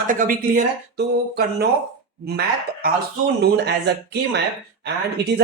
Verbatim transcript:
तक अभी क्लियर है। तो कर्नौक map also known as a के मैप एंड इट इज